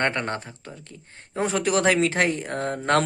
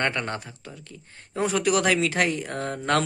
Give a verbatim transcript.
এটা না থাকতো আর কি। এবং সত্যি কথাই মিঠাই নাম